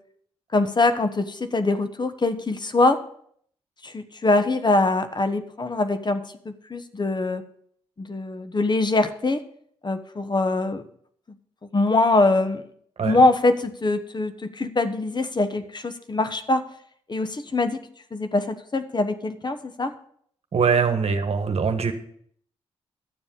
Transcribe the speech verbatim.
Comme ça, quand, heu, tu sais, tu as des retours, quels qu'ils soient, tu tu arrives à à les prendre avec un petit peu plus de de de légèreté, heu, pour, heu, pour pour moins, heu, Ouais. moins en fait te te te culpabiliser s'il y a quelque chose qui marche pas. Et aussi tu m'as dit que tu faisais pas ça tout seul, tu es avec quelqu'un, c'est ça? Ouais, on est en en du